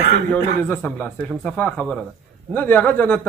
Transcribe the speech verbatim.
یو نه د زه سملاستې شم صفا خبره ده نه دی هغه جنت